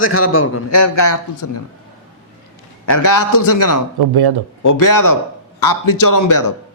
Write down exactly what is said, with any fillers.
খারাপ ব্যবহার করেন, এর গায়ে হাত তুলছেন কেন? এর গায়ে হাত তুলছেন কেন? ও বেয়াদব, ও বেয়াদব, আপনি চরম বেয়াদব।